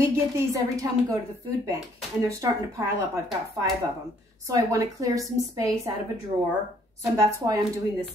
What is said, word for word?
We get these every time we go to the food bank, and they're starting to pile up. I've got five of them. So I want to clear some space out of a drawer. So that's why I'm doing this